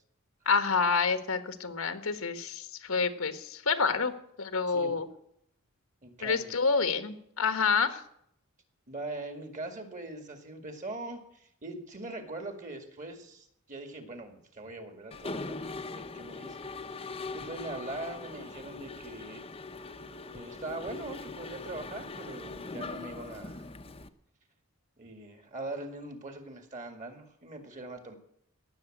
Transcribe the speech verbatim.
Ajá, estaba acostumbrada, entonces fue, pues, fue raro, Sí, en, pero, en pero cambio. estuvo bien. Ajá. Va, en mi caso, pues así empezó. Y sí me recuerdo que después ya dije, bueno, pues ya voy a volver a trabajar, ¿no? ¿Qué, qué me dicen? Después me hablaron y me dijeron de que eh, estaba bueno, que podía trabajar, pero ya no me iban a, eh, a dar el mismo puesto que me estaban dando. Y me pusieron a, tom-